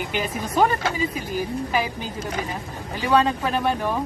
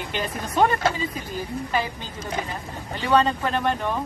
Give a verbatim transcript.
Kaya sinusulat namin ni Celine, kahit medyo gabi na. Maliwanag pa naman, no?